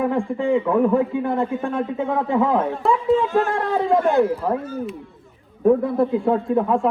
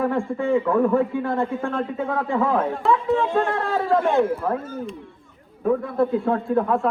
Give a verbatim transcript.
ম্যাচটিতে গোল হয় কিনা নাকি পেনাল্টিতে গড়াতে হয়। হয়নি, দুর্দান্ত কি শট ছিল হাসান।